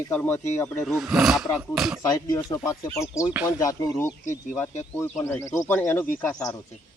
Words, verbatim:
કેમિકલમાંથી આપણે રોગ આ પ્રાકૃતિક સાઠ દિવસનો પાક છે પણ કોઈ પણ જાતનો રોગ કે જીવાત કે કોઈ પણ નહીં તો પણ એનો વિકાસ સારો છે।